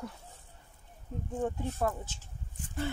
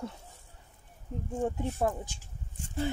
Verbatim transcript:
палочку. Их было три палочки.